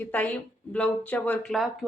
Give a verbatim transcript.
ताई ब्लाऊजच्या वर्कला